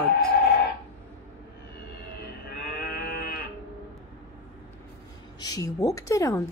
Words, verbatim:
She walked around